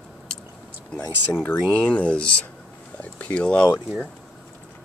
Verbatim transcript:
Nice and green as I peel out here.